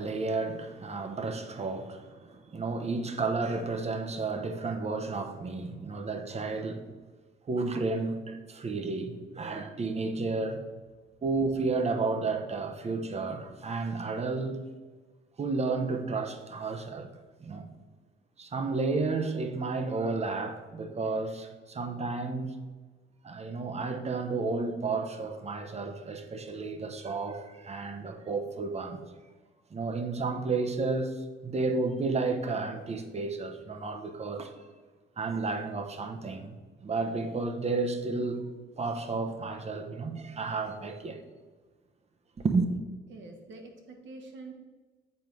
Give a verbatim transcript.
layered uh, brush strokes. You know, each color represents a different version of me. You know, the child who dreamed freely, and teenager who feared about that uh, future, and adult who learned to trust herself. You know, some layers it might overlap because sometimes uh, you know I turn to old parts of myself, especially the soft and hopeful ones. You know, in some places there would be like uh, empty spaces, you know, not because I'm lacking of something, but because there is still parts of myself, you know, I haven't met yet. Yes, the expectation